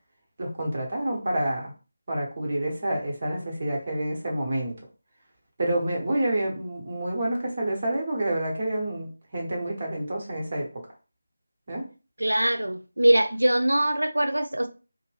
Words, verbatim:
los contrataron para, para cubrir esa, esa necesidad que había en ese momento. Pero me, muy, bien, muy bueno que salió esa ley porque de verdad que había gente muy talentosa en esa época. ¿Eh? Claro, mira, yo no recuerdo, es- o-